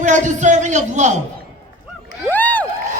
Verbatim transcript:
We are deserving of love.